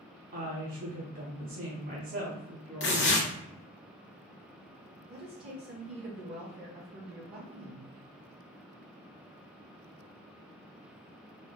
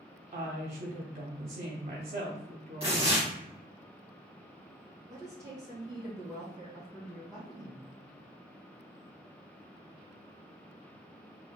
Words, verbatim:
I should have done the same myself. Let us take some heed of the welfare of her dear Lightning.